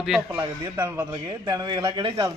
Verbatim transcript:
ਧੁੱਪ ਲੱਗਦੀ ਹੈ ਦਿਨ ਬਦਲ ਗਏ ਦਿਨ ਵੇਖ ਲੈ ਕਿਹੜੇ ਚੱਲਦੇ